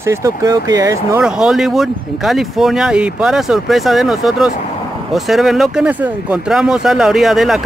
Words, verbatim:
Esto creo que ya es North Hollywood, en California, y para sorpresa de nosotros, observen lo que nos encontramos a la orilla de la